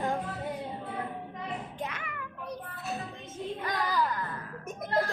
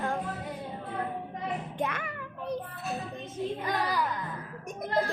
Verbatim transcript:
guys.